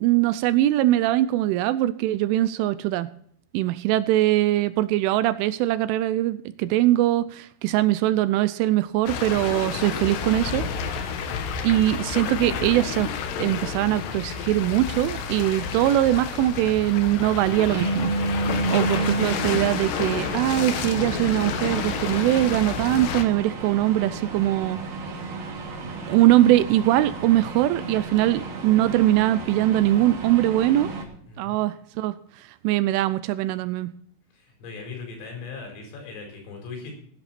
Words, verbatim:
no sé, a mí le- me daba incomodidad porque yo pienso, chuta, imagínate, porque yo ahora aprecio la carrera que que tengo, quizás mi sueldo no es el mejor, pero soy feliz con eso. Y siento que ellas se empezaban a autoexigir mucho y todo lo demás como que no valía lo mismo. O por ejemplo esta idea de que, ay, si ya soy una mujer de este nivel, gano tanto, me merezco un hombre así como un hombre igual o mejor y al final no terminaba pillando a ningún hombre bueno. Ah, eso me, me daba mucha pena también. No, y a mí lo que también me daba risa era que, como tú dijiste,